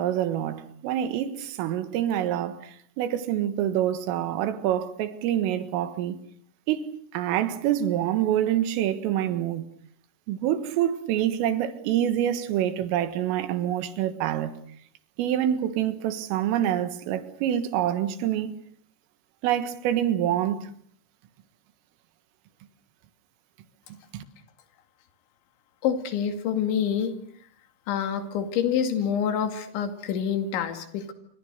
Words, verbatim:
Does a lot. When I eat something I love, like a simple dosa or a perfectly made coffee, it adds this warm golden shade to my mood. Good food feels like the easiest way to brighten my emotional palette. Even cooking for someone else like feels orange to me, like spreading warmth. Okay, for me, uh, cooking is more of a green task because